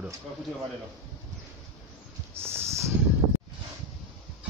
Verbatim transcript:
do